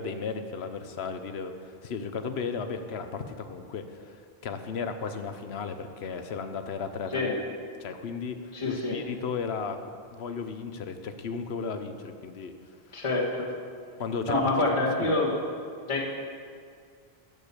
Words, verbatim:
dei meriti all'avversario, dire sì, ho giocato bene, vabbè, che è la partita comunque che alla fine era quasi una finale, perché se l'andata era tre a tre, sì. Cioè, quindi sì, lo spirito sì. era voglio vincere, cioè chiunque voleva vincere, quindi certo. Quando c'è no, ma guarda, io te,